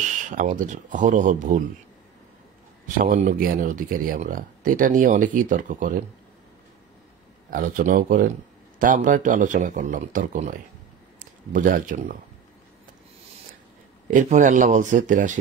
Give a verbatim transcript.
আমাদের অহরহ ভুল, সামান্য জ্ঞানের অধিকারী আমরা। তো এটা নিয়ে অনেকেই তর্ক করেন, আলোচনাও করেন। তা আমরা একটু আলোচনা করলাম, তর্ক নয়, বোঝার জন্য। এরপরে আল্লাহ বলছে তিরাশি